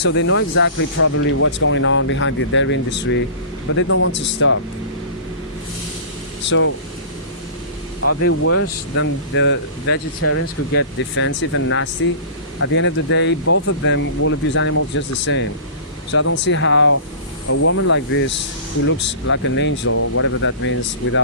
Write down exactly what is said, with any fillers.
So they know exactly probably what's going on behind the dairy industry, but they don't want to stop. So are they worse than the vegetarians who get defensive and nasty? At the end of the day, both of them will abuse animals just the same. So I don't see how a woman like this, who looks like an angel, whatever that means, without